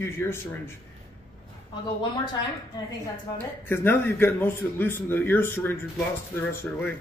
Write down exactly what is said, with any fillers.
Use your syringe. I'll go one more time, and I think that's about it. Because now that you've gotten most of it loose in the ear syringe, you've lost the rest of the way.